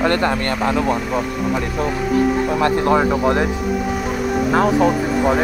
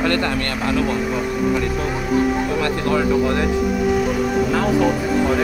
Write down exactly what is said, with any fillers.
अहिले चाहिँ हामी यहाँ भानुभवनको अगाडि छौँ माथि Loreto college now south east college